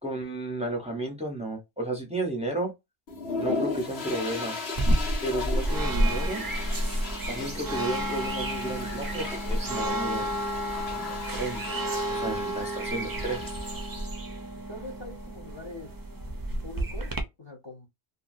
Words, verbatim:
Con alojamiento no. O sea, si tienes dinero, no creo que sea un problema. Pero si no tienes dinero, también creo que sería un problema muy grande. No creo que puedas morir en, o sea, en la estación de tren. Tal vez hay como lugares públicos, o sea, con